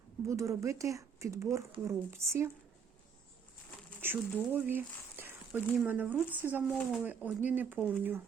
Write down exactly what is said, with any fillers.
Буду робити підбор в рубці. Чудові. Одні в мене в рубці замовили, одні не помню.